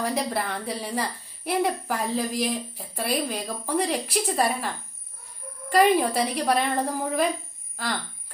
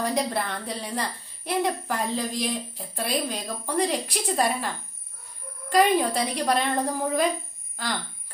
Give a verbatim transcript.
അവന്റെ ഭ്രാന്തിൽ നിന്ന് എന്റെ പല്ലവിയെ എത്രയും വേഗം ഒന്ന് രക്ഷിച്ചു തരണം. കഴിഞ്ഞോ തനിക്ക് പറയാനുള്ളത് മുഴുവൻ? ആ